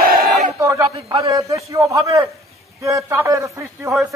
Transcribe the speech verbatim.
আন্তর্জাতিকভাবে দেশীয়ভাবে যে চাপের সৃষ্টি হয়েছে